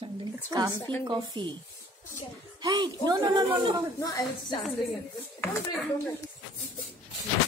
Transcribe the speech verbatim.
Coffee, coffee. Hey, no, no, no, no, no, no. No, I was just asking it.